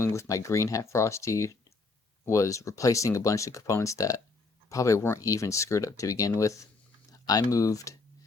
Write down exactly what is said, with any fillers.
with my Green Hat Frosty was replacing a bunch of components that probably weren't even screwed up to begin with. I moved